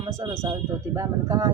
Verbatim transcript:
Masana sa ito, tiba man kayo.